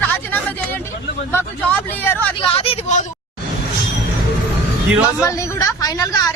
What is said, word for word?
రాజీనామా చేయండి, మాకు జాబ్లు ఇయ్యరు, అది కాదు ఇది పోదు. మమ్మల్ని కూడా ఫైనల్ గా